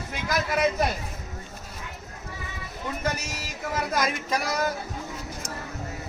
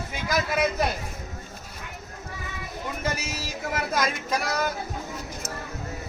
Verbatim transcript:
स्वीकार करायचा आहे. कुंडलिक वरदा हरी विठ्ठल